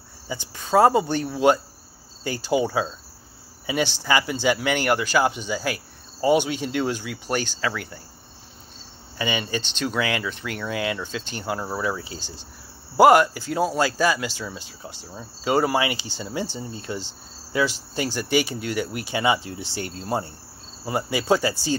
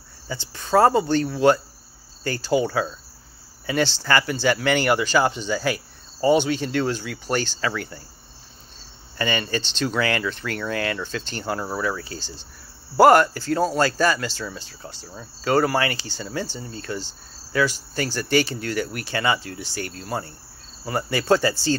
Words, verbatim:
That's probably what they told her. And this happens at many other shops, is that, hey, all we can do is replace everything. And then it's two grand or three grand or fifteen hundred or whatever the case is. But if you don't like that, Mister and Mister Customer, go to Meineke Cinnaminson, because there's things that they can do that we cannot do to save you money. Well, they put that seed